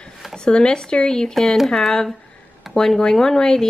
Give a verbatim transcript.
So the mister, you can have one going one way, the